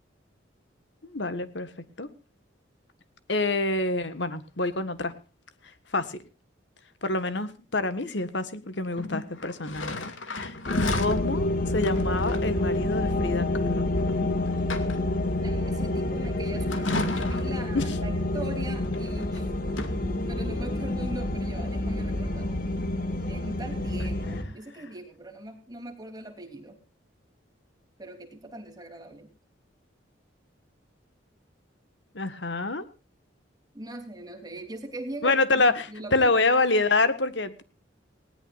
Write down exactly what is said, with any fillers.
Vale, perfecto. Eh, bueno, voy con otra. Fácil. Por lo menos para mí sí es fácil porque me gusta este personaje. ¿Cómo se llamaba el marido de Frida Kahlo? La- ese tipo me quedé escuchando la, la historia y... Pero no me acuerdo el nombre, ya, déjame recordar. Es un tal Diego. Yo sé que es Diego, pero no me, no me acuerdo el apellido. Pero qué tipo tan desagradable. Ajá. No sé, no sé. Yo sé que es Diego, Bueno, pero te no me la, acuerdo el te la voy a apellido. validar porque